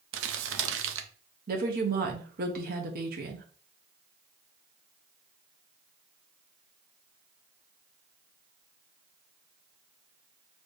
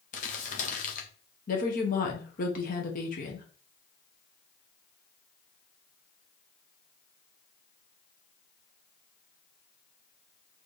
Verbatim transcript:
Never you mind, wrote the hand of Adrian.